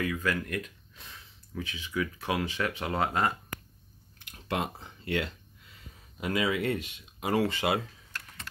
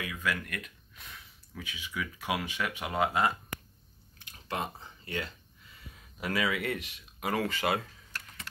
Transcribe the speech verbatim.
you vented, which is a good concept. I like that. But yeah, and there it is. And also